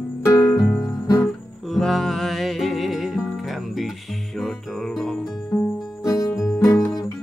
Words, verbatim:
Life can be short or long,